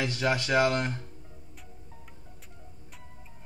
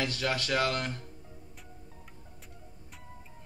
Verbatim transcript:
Thanks, Josh Allen.